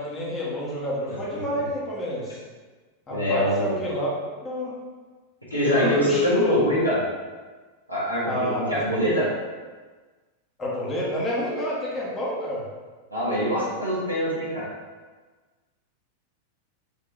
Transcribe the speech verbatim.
nem relou o jogador. Mas que mais, hein, Palmeirense? Rapaz, é. Sabe o que lá? Aquele zagueiro chutando louco, hein, cara? A, a, a, a Poleta? A Poleta? Não é ruim, não, até que é bom, cara. Ah, mas ele gosta de fazer os pênaltis, hein, cara?